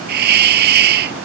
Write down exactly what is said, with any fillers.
Shh.